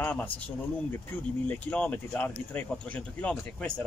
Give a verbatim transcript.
Hamas sono lunghe più di mille chilometri, larghi trecento quattrocento chilometri, e questa era